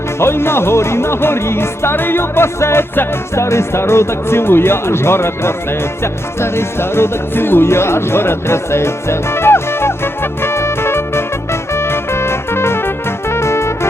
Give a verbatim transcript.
Ой, на горі, на горі, старий пасеться, старий стародак цілує, аж гора трясеться, старий стародак цілує, аж гора трясеться.